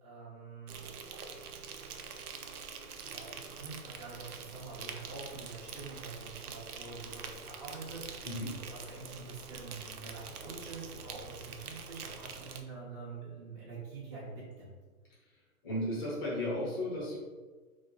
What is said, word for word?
Ähm, ja, ich muss mal sagen, dass das nochmal so auch in der Stimmung, dass man das auch wohl so verarbeitet, Mhm. was eigentlich so 'n bisschen melancholisch ist, auch 'n bisschen düstrig, aber schon wieder 'ne, ähm, Energie, die einen mitnimmt. Und ist das bei dir auch so, dass